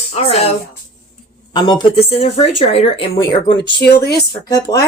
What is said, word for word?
All right. So, I'm going to put this in the refrigerator, and we are going to chill this for a couple hours.